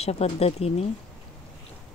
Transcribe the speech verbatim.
अशा पद्धतीने